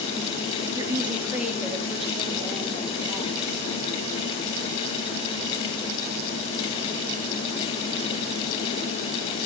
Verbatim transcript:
You're easily creative.